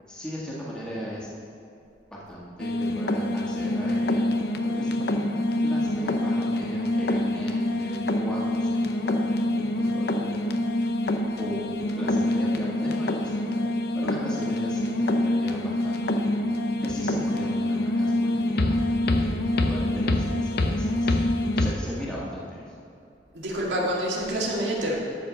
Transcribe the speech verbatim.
sí de cierta manera es bastante hacer las que van a tener que ganar cuatro o las que ya tienen de manos, pero la casa de ellas sí de manera bastante es sí se puede se mira bastante. Disculpa, cuando dices clase media